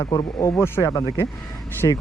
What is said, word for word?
করব অবশ্যই আপনাদেরকে সেই